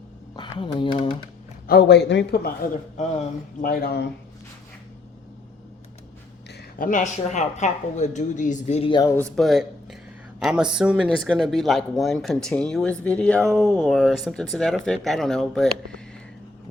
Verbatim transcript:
Hold on, y'all. Oh, wait. Let me put my other um, light on. I'm not sure how Papa will do these videos, but I'm assuming it's going to be like one continuous video or something to that effect. I don't know, but